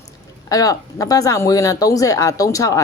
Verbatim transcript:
အဲ့တော့နှစ်ပတ်စာမွေးကနသုံးဆယ်အာသုံးခြောက်အာ